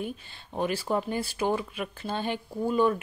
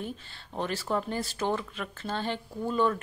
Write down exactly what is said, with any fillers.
और इसको आपने स्टोर रखना है कूल और